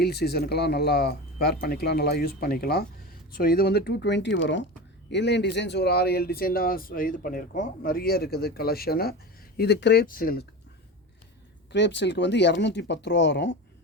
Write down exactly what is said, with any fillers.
வெயில் சீசனுக்கெல்லாம் நல்லா வேர் பண்ணிக்கலாம், நல்லா யூஸ் பண்ணிக்கலாம். ஸோ இது வந்து டூ டுவெண்ட்டி வரும். இன்லைன் டிசைன்ஸ் ஒரு ஆறு ஏழு டிசைன் தான் இது பண்ணியிருக்கோம், நிறைய இருக்குது கலெக்ஷனு. இது கிரேப் சில்க், கிரேப் சில்க் வந்து இரநூத்தி பத்து ரூபா வரும்.